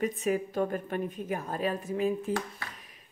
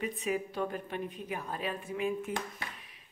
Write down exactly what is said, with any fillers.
pezzetto per panificare, altrimenti